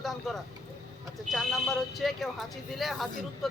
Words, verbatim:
দান করা। আচ্ছা, চার নাম্বার হচ্ছে কেউ হাঁচি দিলে হাঁচির উত্তর